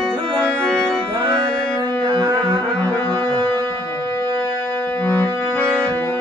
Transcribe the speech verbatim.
(no speech)